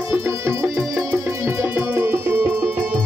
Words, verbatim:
(no speech)